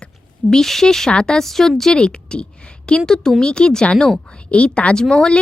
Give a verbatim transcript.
বিশ্বের সাত আশ্চর্যের একটি। কিন্তু তুমি কি জানো এই তাজমহলে